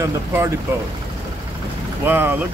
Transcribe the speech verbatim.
on the party boat. Wow, look